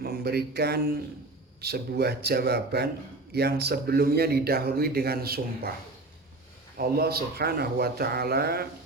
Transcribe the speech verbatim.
memberikan sebuah jawaban yang sebelumnya didahului dengan sumpah. Allah Subhanahu wa ta'ala